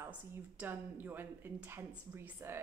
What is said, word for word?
So you've done your intense research